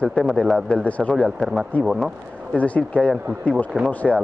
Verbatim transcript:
El tema de la, del desarrollo alternativo, ¿no? Es decir, que hayan cultivos que no sean